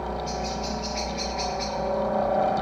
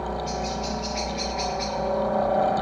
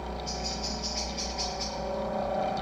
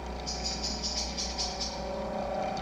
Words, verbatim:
(no speech)